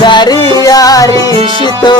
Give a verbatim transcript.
गारी गारी शीतो